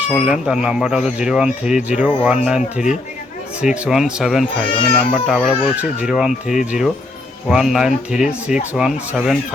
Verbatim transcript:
শুনলেন, তার নাম্বারটা হচ্ছে zero one three zero one nine three six one seven five. আমি নাম্বারটা আবারও বলছি, zero one three zero one nine three six one seven five.